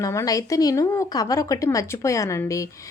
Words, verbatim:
ఉన్నామండి. అయితే నేను కవర్ ఒకటి మర్చిపోయానండి.